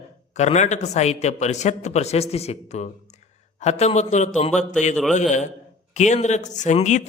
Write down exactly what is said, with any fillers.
ಕರ್ನಾಟಕ ಸಾಹಿತ್ಯ ಪರಿಷತ್ ಪ್ರಶಸ್ತಿ ಸಿಕ್ತು. ಹತ್ತೊಂಬತ್ತು ನೂರ ತೊಂಬತ್ತೈದರೊಳಗೆ ಕೇಂದ್ರ ಸಂಗೀತ